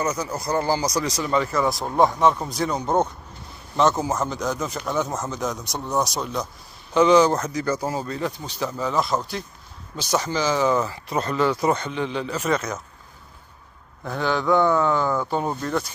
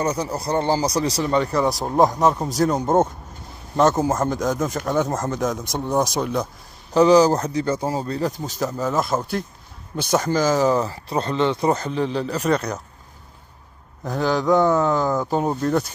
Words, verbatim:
مرة أخرى. اللهم صل وسلم عليك يا رسول الله. نهاركم زين ومبروك. معكم محمد آدم في قناة محمد آدم صلى الله عليه وسلم. هذا واحد يبيع طوموبيلات مستعملة خاوتي بصح ما تروح تروح لأفريقيا. هذا طوموبيلات